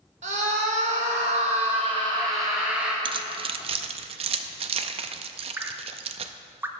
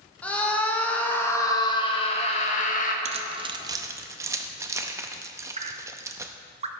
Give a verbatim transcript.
(no speech)